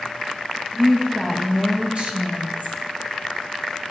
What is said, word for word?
You've got no chance.